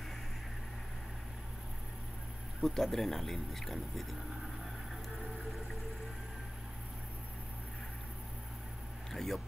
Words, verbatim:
Puta adrenalina buscando vídeo. Aí eu